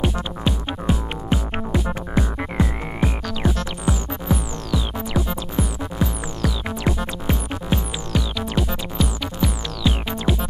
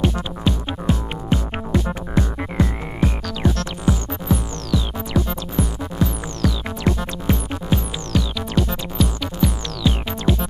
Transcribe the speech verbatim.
(no speech)